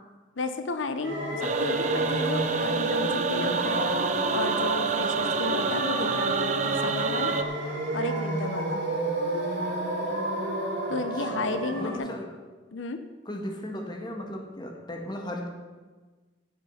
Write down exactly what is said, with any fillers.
वैसे तो हायरिंग सबको ही पड़ती है, अ, एकदम छोटे लेवल पे और जो फ्रेशर्स के लिए होता है वो देखना होता है, एक सामान्य वाला और एक विद्या वाला। तो ये हायरिंग मतलब। मतलब हुँ। कुछ डिफरेंट होता है क्या? मतलब क्या टेक मतलब हर